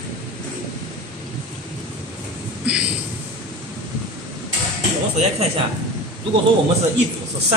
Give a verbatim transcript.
我们首先看一下，如果说我们是一组是三。